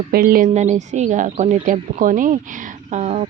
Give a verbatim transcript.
పెళ్ళి ఉందనేసి ఇక కొన్ని తెంపుకొని